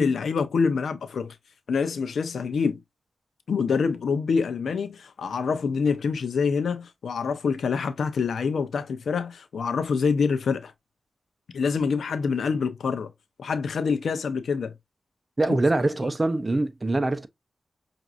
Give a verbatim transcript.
اللعيبه وكل الملاعب افريقيا. انا لسه مش لسه هجيب مدرب اوروبي الماني اعرفه الدنيا بتمشي ازاي هنا، واعرفه الكلاحه بتاعت اللعيبه وبتاعت الفرق، واعرفه ازاي يدير الفرقه. لازم اجيب حد من قلب القاره، وحد خد الكاس قبل كده. لا واللي انا عرفته اصلا، اللي اللي انا عرفته